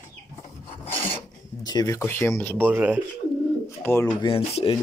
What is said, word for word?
Dzisiaj wykosiłem zboże w polu, więc